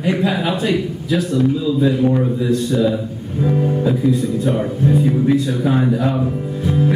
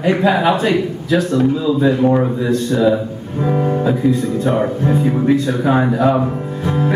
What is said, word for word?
Hey Pat, I'll take just a little bit more of this uh, acoustic guitar, if you would be so kind. Um,